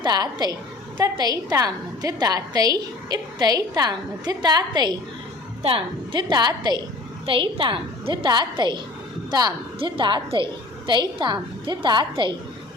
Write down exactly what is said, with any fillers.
तातै, ततै तां मध्ये तातै, इत्तै तां मध्ये तातै, तां मध्ये तातै, तै तां मध्ये तातै, तां मध्ये तातै, तै तां मध्ये तातै,